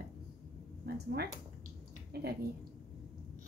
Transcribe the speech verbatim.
Want some more? Hey, doggy.